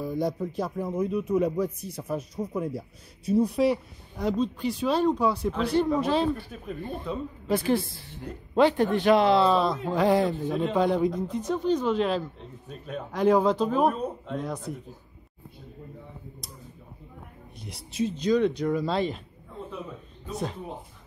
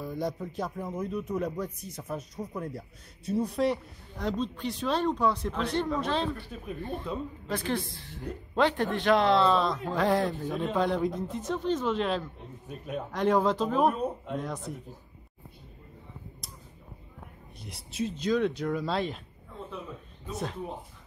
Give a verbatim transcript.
euh, l'Apple CarPlay Android Auto, la boîte six, enfin je trouve qu'on est bien. Tu nous fais un bout de prix sur elle ou pas? C'est possible, bah mon Jaime? C'est ce que je t'ai prévu, mon Tom. Parce que... Ouais, t'as déjà... Ah, ouais, mais on n'est pas à l'abri d'une petite surprise, mon Jérém. C'est clair. Allez, on va à ton bureau, bureau Allez, merci. Il est studieux, le Jeremiah. Ah, mon Tom, de retour.